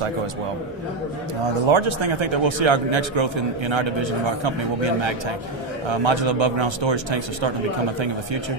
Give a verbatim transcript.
Cycle as well. Uh, the largest thing I think that we'll see our next growth in, in our division of our company will be in MagTank. Uh, modular above ground storage tanks are starting to become a thing of the future.